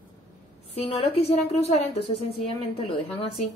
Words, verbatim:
Si no lo quisieran cruzar, entonces sencillamente lo dejan así.